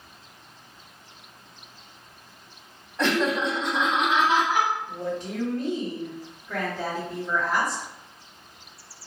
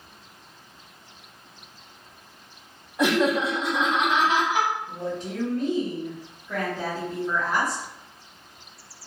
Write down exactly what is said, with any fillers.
What do you mean? Granddaddy Beaver asked.